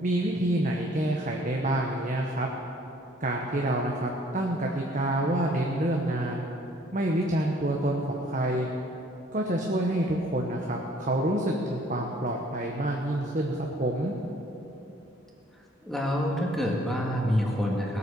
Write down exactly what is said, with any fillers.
มีวิธีไหนแก้ไขได้บ้างอย่างเงี้ยครับการที่เรานะครับตั้งกติกาว่าเน้นเรื่องงานไม่วิจารณ์ตัวตนของใครก็จะช่วยให้ทุกคนนะครับเขารู้สึกถึงความปลอดภัยมากยิ่งขึ้นครับผม แล้วถ้าเกิดว่ามีคนนะครับ